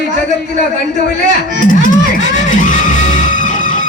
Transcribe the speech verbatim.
ಜಗತ್ತಿನ ಗಂಡುವಿಲೆ